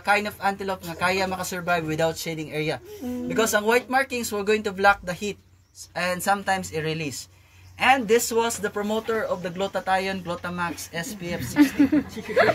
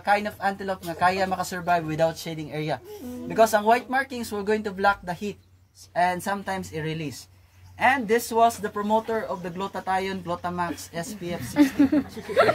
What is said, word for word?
kind of antelope nga kaya makasurvive without shading area. Because ang white markings were going to block the heat and sometimes i-release. And this was the promoter of the glutathione Glutamax S P F sixty.